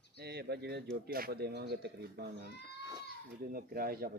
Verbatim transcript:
ਇਹ ਬਾ ਜਿਹੜੇ ਜੋਟੀ ਆਪਾਂ ਦੇਵਾਂਗੇ ਤਕਰੀਬਨ ਉਹਦੇ ਨਾਲ ਕਿਰਾਏ 'ਚ ਆਪਾਂ